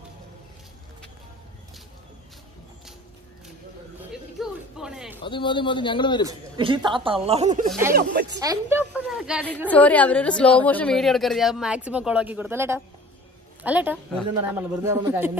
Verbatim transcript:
Sorry, അവരൊരു slow motion video എടുക്കരുത്. ഞാൻ മാക്സിമം കൊളാക്കി കൊടുത്തു അല്ലേട്ടാ? അല്ലേട്ടാ?